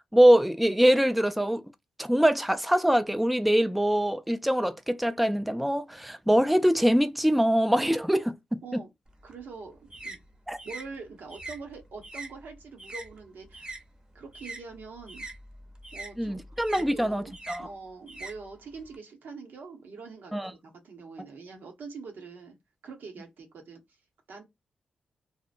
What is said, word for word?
뭐 예 예를 들어서 우 정말 자 사소하게 "우리 내일 뭐 일정을 어떻게 짤까?" 했는데 뭐 "뭘 해도 재밌지 뭐." 막 이러면 어 그래서 음 뭘 그러니까 어떤 걸 해 어떤 걸 할지를 물어보는데 그렇게 얘기하면 어 음 좀 시간 낭비잖아 뭐요? 진짜. 어 "뭐요? 책임지기 싫다는겨?" 뭐 이런 생각이 어. 들어요 저 같은 경우에는. 왜냐하면 어떤 친구들은 그렇게 얘기할 때 있거든. 난